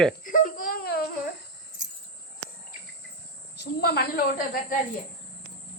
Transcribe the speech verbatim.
சும்மா மண்ணில் ஓட்ட வெட்டாதிய